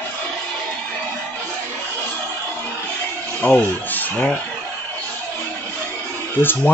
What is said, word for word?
Oh, snap. This one.